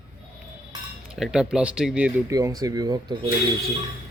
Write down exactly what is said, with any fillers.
একটা প্লাস্টিক দিয়ে দুটি অংশে বিভক্ত করে দিয়েছি।